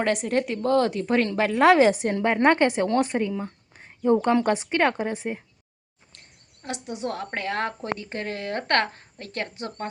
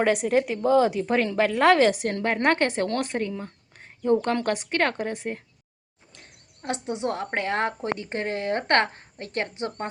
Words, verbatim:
પડે છે રેતી બધી ભરીને બહાર લાવે છે અને બહાર નાખે છે ઓસરીમાં એવું કામકાજ કર્યા કરે છે. આજ તો જો આપણે આ કોઈ દી ઘરે હતા અત્યારે તો